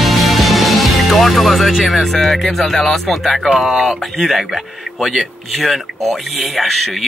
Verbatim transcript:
Tartok az öcsémhez, képzeld el, azt mondták a hírekbe, hogy jön a jégeső.